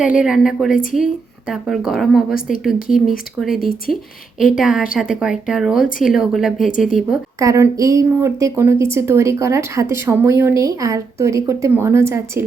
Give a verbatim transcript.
স্টাইলে রান্না করেছি। তারপর গরম অবস্থায় একটু ঘি মিক্সড করে দিচ্ছি। এটা আর সাথে কয়েকটা রোল ছিল, ওগুলো ভেজে দিব, কারণ এই মুহূর্তে কোনো কিছু তৈরি করার হাতে সময়ও নেই আর তৈরি করতে মনও চাচ্ছিল।